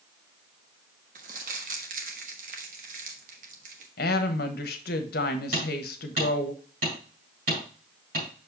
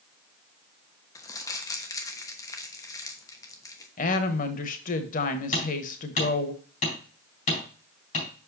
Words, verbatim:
Adam understood Dinah's haste to go.